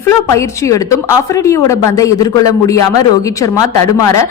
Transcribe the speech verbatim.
இவ்வளவு பயிற்சி எடுத்தும் அஃப்ரிடியோட பந்தை எதிர்கொள்ள முடியாம ரோஹித் சர்மா தடுமாற